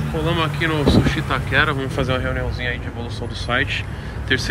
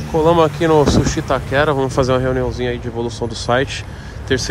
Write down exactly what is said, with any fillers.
Colamos aqui no Sushi Itaquera, vamos fazer uma reuniãozinha aí de evolução do site. Terceiro